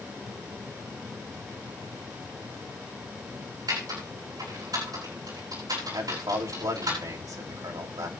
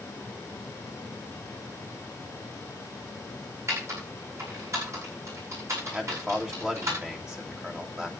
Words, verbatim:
You have your father's blood in your veins, said the colonel, laughing.